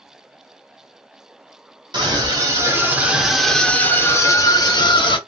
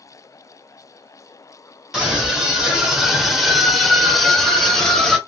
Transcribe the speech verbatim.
(no speech)